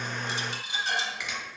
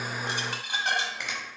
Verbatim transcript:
(no speech)